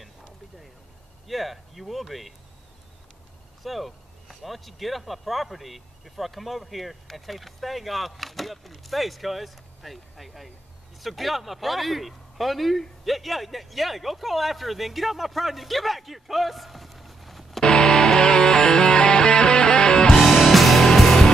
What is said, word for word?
I'll be damned. Yeah, you will be. So, why don't you get off my property before I come over here and take this thing off and be up in your face, cuz? Hey, hey, hey. So get hey, off my property. Honey? Honey? Yeah, yeah, yeah, go call after her then. Get off my property. Get back here, cuz.